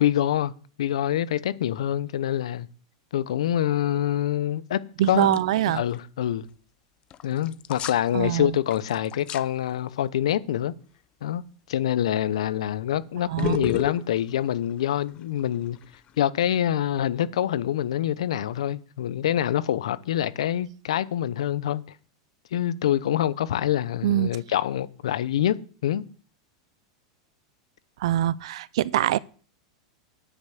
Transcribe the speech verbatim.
Vigo Vigo ấy phải test nhiều hơn cho nên là tôi cũng ờ, ít có. Vigo ấy hả? Ừ, ừ. Đó. Hoặc là Ờ. ngày xưa tôi còn xài cái con uh, Fortinet nữa đó, cho nên là là là nó nó cũng nhiều lắm, tùy do mình do mình do cái ờ, hình thức cấu hình của mình nó như thế nào thôi, mình thế nào nó phù hợp với lại cái cái của mình hơn thôi, chứ tôi cũng không có phải là Ừ. chọn một loại duy nhất. Ừ. Ờ, hiện tại